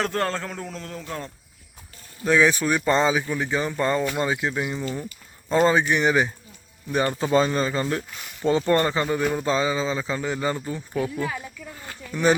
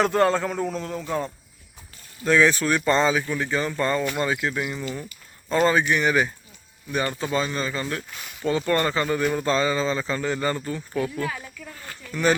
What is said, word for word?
അടുത്ത അളക്കാൻ വേണ്ടി കൊണ്ടുവന്നിട്ട് നമുക്ക് കാണാം. ഇതേ കൈ ശ്രുതി പാ അലക്കിക്കൊണ്ടിരിക്കുകയാണ്. പാ ഒരെണ്ണം അലക്കിയിട്ടെങ്കിൽ തോന്നുന്നു. ഒരെണ്ണം അലക്കി കഴിഞ്ഞാലേ ഇത് അടുത്ത ഭാഗങ്ങൾ അലക്കാണ്ട് പുതപ്പ് അലക്കാണ്ട് ഇതേപോലെ താഴെ അലക്കാണ്ട് എല്ലായിടത്തും പുതപ്പ് ഇന്ന്